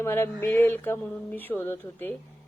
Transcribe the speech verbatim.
मला मिळेल का म्हणून मी शोधत होते.